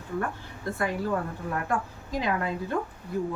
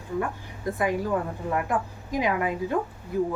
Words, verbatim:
ഡിസൈനിൽ വന്നിട്ടുള്ള കേട്ടോ. ഇങ്ങനെയാണ് അതിൻ്റെ ഒരു വ്യൂ